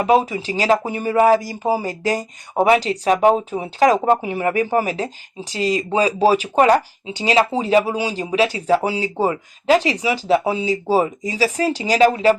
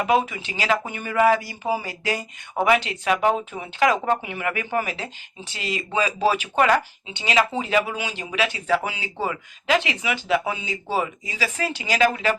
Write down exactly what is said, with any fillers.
about nti ngenda kunyumirwa bimpomedde oba nti it's about nti kale okuba kunyumirwa bimpomedde nti bw'okikola nti ngenda kuwulira bulungi mbu that is the only goal. That is not the only goal. Inze si nti ngenda wulira